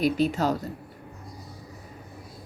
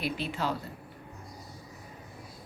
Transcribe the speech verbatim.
eighty thousand.